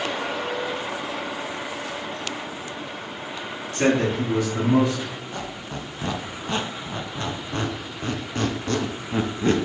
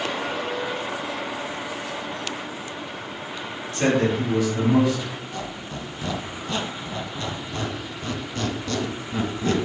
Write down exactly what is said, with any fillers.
said that he was the most